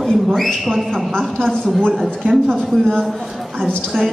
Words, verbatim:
im Bobsport verbracht hast, sowohl als Kämpfer früher, als Trainer.